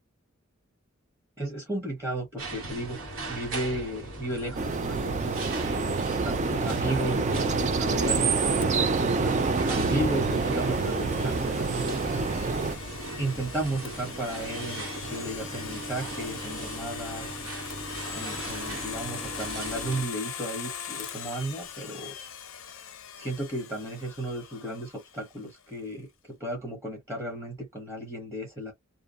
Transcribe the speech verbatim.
Es es complicado porque, te digo, vive vive lejos, eh, está con su familia, con abuelos, con amigos, digamos, intentamos estar para él en el sentido de ya sea en mensajes, en llamadas, en en, digamos, hasta mandarle un videíto ahí de cómo anda, pero siento que también ese es uno de sus grandes obstáculos, que que pueda como conectar realmente con alguien de ese lado.